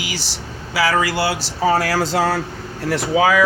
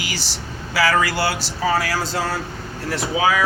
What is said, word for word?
these battery lugs on Amazon, and this wire